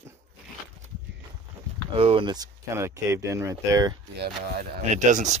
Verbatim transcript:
Oh, and it's kind of caved in right there. Yeah, no, I, I and it doesn't